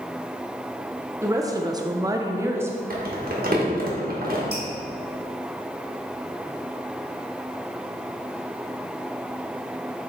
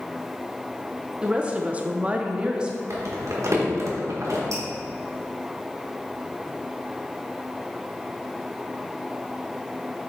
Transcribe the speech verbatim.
The rest of us were mighty near as